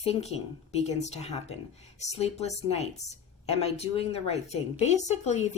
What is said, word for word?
thinking begins to happen. Sleepless nights. Am I doing the right thing? Basically,